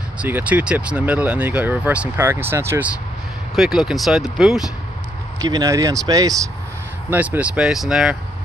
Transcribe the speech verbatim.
So you got two tips in the middle, and then you got your reversing parking sensors. Quick look inside the boot, give you an idea on space. Nice bit of space in there.